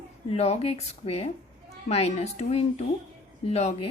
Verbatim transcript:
log x square minus two into log x